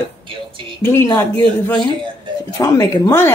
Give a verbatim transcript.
Guilty. He not guilty for him. Trump making money